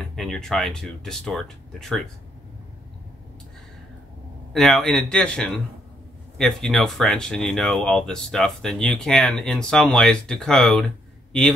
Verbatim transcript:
and you're trying to distort the truth. Now, in addition, if you know French and you know all this stuff, then you can, in some ways, decode even